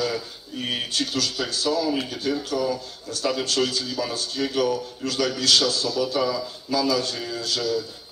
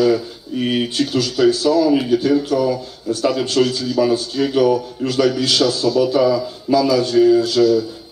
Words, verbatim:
i ci, którzy tutaj są, i nie tylko, Stadion przy ulicy Limanowskiego, już najbliższa sobota, mam nadzieję, że